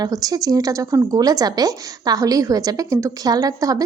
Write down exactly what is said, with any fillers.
হচ্ছে চিনিটা যখন গলে যাবে তাহলেই হয়ে যাবে, কিন্তু খেয়াল রাখতে হবে